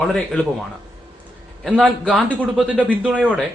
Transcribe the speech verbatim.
വളരെ എളുപ്പമാണ്. എന്നാൽ ഗാന്ധി കുടുംബത്തിന്റെ പിന്തുണയോടെ